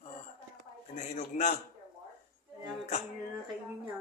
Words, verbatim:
Oh, pinahinog na. Kaya kainin na kainin niya.